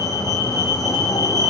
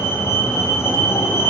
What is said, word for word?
(no speech)